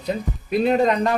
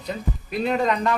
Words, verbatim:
പിന്നീട് രണ്ടാം